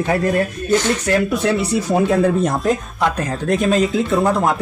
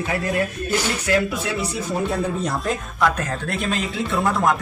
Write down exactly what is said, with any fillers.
दिखाई दे रहे हैं, ये क्लिक सेम टू सेम इसी फोन के अंदर भी यहाँ पे आते हैं। तो देखिए मैं ये क्लिक करूंगा तो वहाँ पे